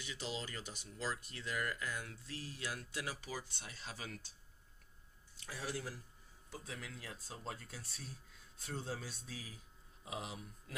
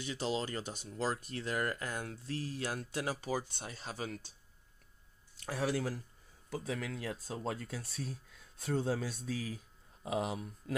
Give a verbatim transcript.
digital audio doesn't work either, and the antenna ports I haven't I haven't even put them in yet, so what you can see through them is the um,